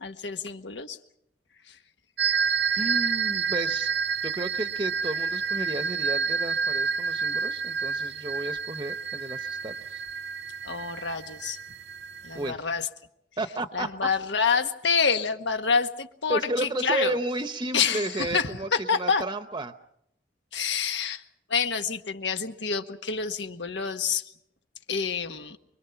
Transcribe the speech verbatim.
al ser símbolos. Mm, pues yo creo que el que todo el mundo escogería sería el de las paredes con los símbolos, entonces yo voy a escoger el de las estatuas. Oh, rayos. La Uy, embarraste. La embarraste, la embarraste es que el porque, otro se ve claro. muy simple, se ve como que es una trampa. Bueno, sí, tendría sentido porque los símbolos, em,